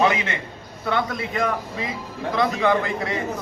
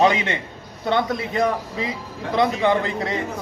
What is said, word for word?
ਵਾਲੀ ਨੇ ਤੁਰੰਤ ਲਿਖਿਆ ਵੀ ਤੁਰੰਤ ਕਾਰਵਾਈ ਕਰੇ।